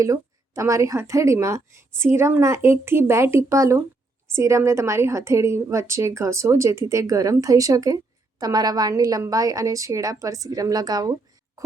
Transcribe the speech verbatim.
લો. તમારી હથેળીમાં સીરમના એકથી બે ટીપા લો. સીરમને તમારી હથેળી વચ્ચે ઘસો જેથી તે ગરમ થઈ શકે. તમારા વાળની લંબાઈ અને છેડા પર સીરમ લગાવો.